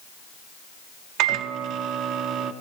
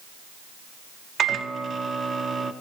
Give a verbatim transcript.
(no speech)